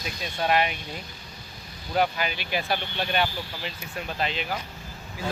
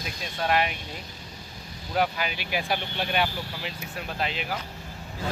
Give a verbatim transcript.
देखते हैं सर आएंगे नहीं। पूरा फाइनली कैसा लुक लग रहा है आप लोग कमेंट सेक्शन में बताइएगा।